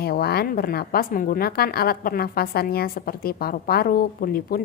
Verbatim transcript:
Hewan bernapas menggunakan alat pernafasannya seperti paru-paru, pundi-pundi,